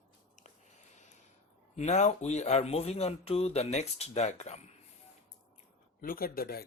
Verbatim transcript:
Now we are moving on to the next diagram. Look at the diagram.